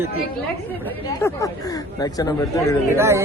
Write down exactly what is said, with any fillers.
next number